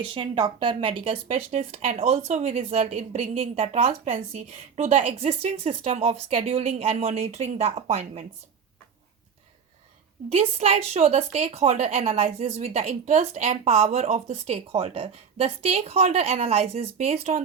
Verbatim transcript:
patient, doctor, medical specialist, and also will result in bringing the transparency to the existing system of scheduling and monitoring the appointments. This slide shows the stakeholder analysis with the interest and power of the stakeholder. The stakeholder analysis based on